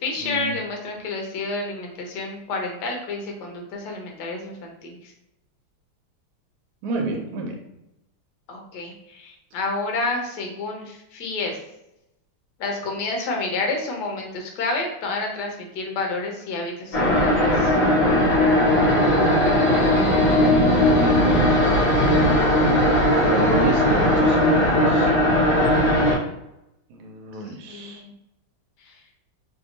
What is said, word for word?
Fisher Mm, demuestran que el estilo de alimentación parental predice conductas alimentarias infantiles. muy bien, muy bien. Ok. Ahora, según Fies, las comidas familiares son momentos clave para transmitir valores y hábitos saludables. Valores y hábitos saludables. Valores. Sí.